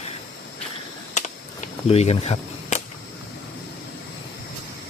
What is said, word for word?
ลุยกันครับ